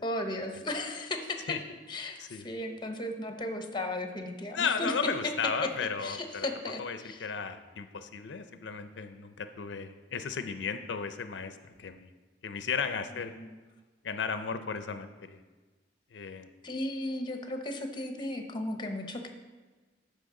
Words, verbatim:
Oh, Dios. Sí, Sí, sí. entonces no te gustaba No, no, no me definitivamente. gustaba, pero pero tampoco voy a decir que era imposible, simplemente nunca tuve ese seguimiento o ese maestro que me que me hiciera hacer ganar amor por esa materia. Eh, Sí, yo creo que eso tiene como que mucho